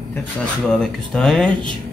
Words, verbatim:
تبقى سوا avec stage.